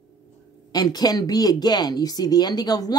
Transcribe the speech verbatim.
and can be again. You see the ending of one.